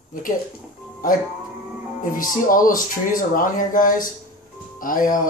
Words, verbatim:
Look at, I, if you see all those trees around here, guys, I, uh,